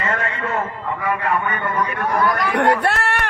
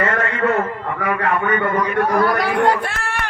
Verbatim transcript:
লাগিব আপোনালোকে আপুনি